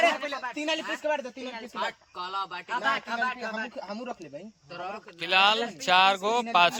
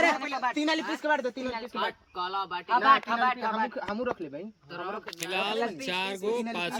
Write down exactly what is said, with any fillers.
तीन वाली पीस के बांट दो, तीन वाली पीस काला बाटी हम हम रख ले भाई। फिलहाल चार गो पाँच